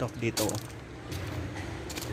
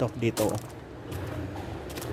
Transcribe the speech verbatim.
torque dito.